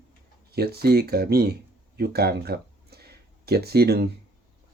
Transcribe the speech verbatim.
เจ็ดสี่ก็มีอยู่กลางครับเจ็ดสี่หนึ่ง